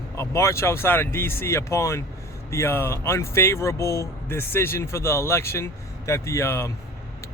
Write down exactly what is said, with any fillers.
a march outside of D C upon the uh, unfavorable decision for the election that the um,